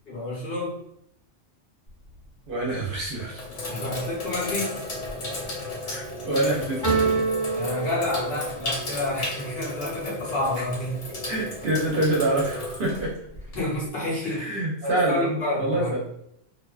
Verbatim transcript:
يبقى برشلونة. وانا برشلونة. يبقى اتلتيكو مدريد. وانا اتلتيكو. يا جدع لا لا كده دلوقتي تبقى صعبة كده انت مش هتعرفه. مستحيل. سهل والله سهل.